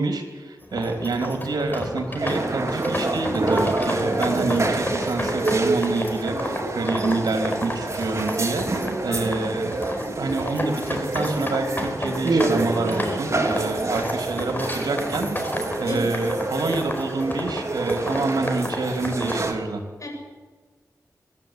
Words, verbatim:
Yani o diğer aslında kuryeyle tanışma iş değil de tabii ki ben hani yüksek lisans yapıyorum, onunla ilgili kariyerimi ilerletmek istiyorum diye. Ee, hani onu da bitirdikten sonra belki Türkiye'de işlamalar olsun, farklı şeylere bakacakken e, Polonya'da bulduğum bir iş e, tamamen ülkelerimi değiştirdi.